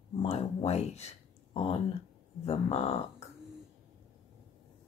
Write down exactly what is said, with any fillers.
my weight on the mark.